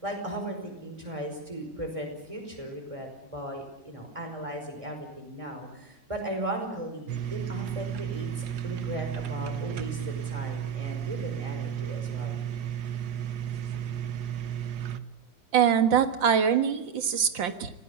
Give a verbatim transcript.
Like overthinking tries to prevent future regret by, you know, analyzing everything now. But ironically, it often creates regret about wasted time and even energy as well. And that irony is striking.